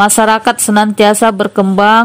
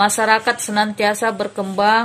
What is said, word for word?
masyarakat senantiasa berkembang